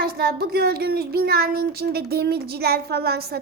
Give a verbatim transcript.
Arkadaşlar bu gördüğünüz binanın içinde demirciler falan satıyor.